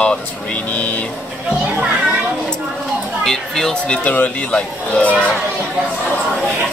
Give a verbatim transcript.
Oh, it's rainy. It feels literally like the